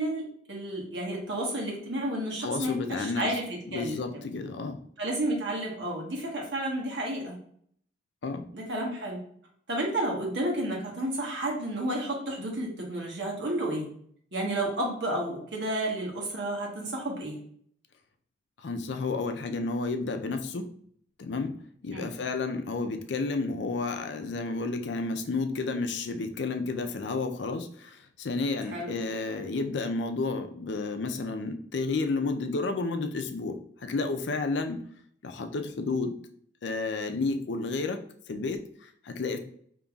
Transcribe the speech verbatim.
ال يعني التواصل الاجتماعي وإن الشخص ما التواصل بتاع يبقاش النَفْس، عارف يتكلّم، بالضبط كده، آه. فلازم يتعلّم آه، دي فك فعلًا دي حقيقة، آه. ده كلام حلو. طَب أنت لو قُدّامك إنّك هتنصح حد إن هو يحُط حدود للتكنولوجيا هتقول له إيه؟ يعني لو أب أو كده للأسرة هتنصحه بإيه؟ هانصحه أول حاجة إن هو يبدأ بنَفْسه تمام، يبقى إمم. فعلًا هو بيتكلّم وهو زي ما باقول لِك يعني مسنود كده مش بيتكلّم كده في الهوا وخلاص. ثانيًا حلو. آآ يبدأ الموضوع بمثلًا تغيير لمدة جرّبوا لمدة أسبوع، هتلاقوا فعلًا لو حطّيت حدود آآ ليك ولغيرك في البيت، هتلاقي